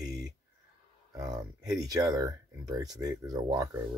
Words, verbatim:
he um, hit each other and breaks. So they, there's a walkover.